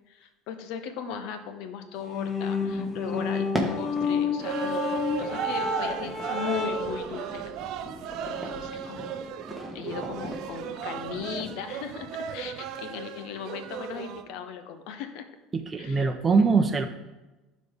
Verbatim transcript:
Pues tú sabes que como, ajá, comimos torta, luego era el postre, o sea, como, tú sabes que es un país muy, muy dulce también. Entonces, como he ido como con carnita, en el, en el momento menos indicado me lo como. ¿Y que me lo como o se lo?